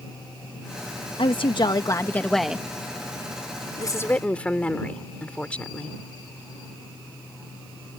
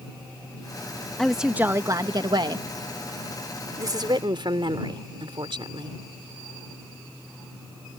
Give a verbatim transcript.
I was too jolly glad to get away. This is written from memory, unfortunately.